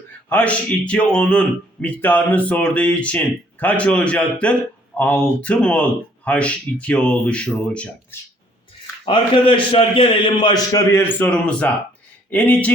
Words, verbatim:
H iki O'nun miktarını sorduğu için kaç olacaktır? altı mol H iki O oluşur olacaktır. Arkadaşlar gelelim başka bir sorumuza. N iki